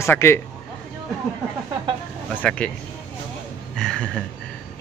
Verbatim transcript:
お酒お酒